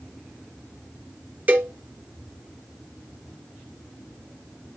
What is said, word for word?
(no speech)